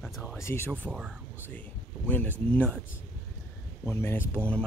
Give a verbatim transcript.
That's all I see so far. We'll see. The wind is nuts. One minute it's blowing them out.